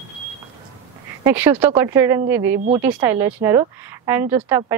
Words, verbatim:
Next చూస్తే ఒకటి చూడండి, ఇది బూటీ స్టైల్ వచ్చినారు. అండ్ చూస్తే